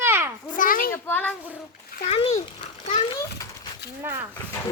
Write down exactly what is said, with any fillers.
குரு நீங்க போலாம் குரு சாமி சாமி என்ன